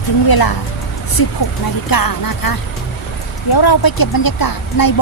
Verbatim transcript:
ถึงเวลาสิบหกนาฬิกานะคะเดี๋ยวเราไปเก็บบรรยากาศใน